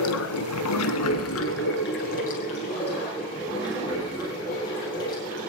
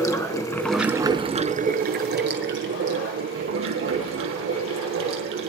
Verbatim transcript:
(no speech)